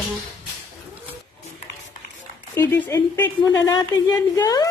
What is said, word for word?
I-disinfect muna natin yan, guys.